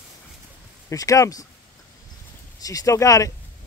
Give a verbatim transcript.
Here she comes. She still got it.